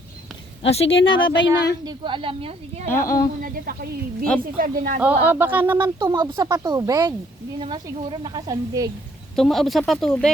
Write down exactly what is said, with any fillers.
O sige na, oh, babay na. Hindi ko alam yan. Sige, hayaan mo muna dyan. Ako'y busy o, sa ginagawa. Oo, baka naman tumaob sa patubig. Hindi naman siguro nakasandig. Tumaob sa patubig.